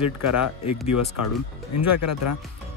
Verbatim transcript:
Visit करा एक दिवस काढून, एन्जॉय करत राहा.